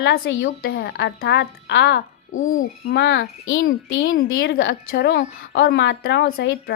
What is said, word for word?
ला से युक्त है, अर्थात आ, उ, म इन तीन दीर्घ अक्षरों और मात्राओं सहित